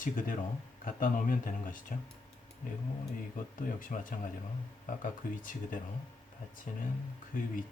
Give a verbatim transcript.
위치 그대로 갖다 놓으면 되는 것이죠. 그리고 이것도 역시 마찬가지로 아까 그 위치 그대로 받치는 그 위치